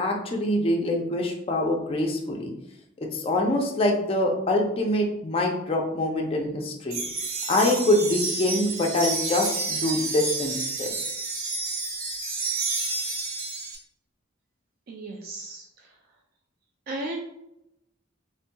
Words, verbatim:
actually relinquish power gracefully. It's almost like the ultimate mic drop moment in history. I could be king, but I'll just do this instead. Yes. And